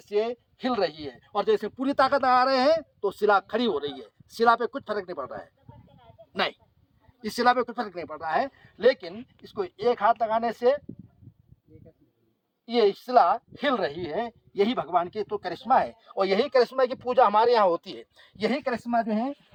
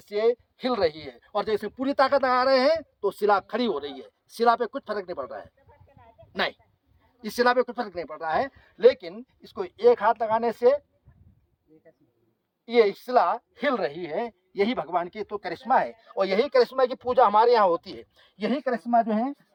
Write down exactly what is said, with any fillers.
से हिल रही है, और जैसे पूरी ताकत आ रहे हैं तो शिला खड़ी हो रही है। शिला पे कुछ फर्क नहीं पड़ रहा है, नहीं, इस शिला पे कुछ फर्क नहीं पड़ रहा है। लेकिन इसको एक हाथ लगाने से ये शिला हिल रही है, यही भगवान की तो करिश्मा है, और यही करिश्मा की पूजा हमारे यहाँ होती है। यही करिश्मा जो है